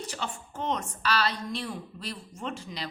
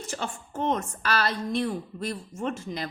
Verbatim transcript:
which of course I knew we would never.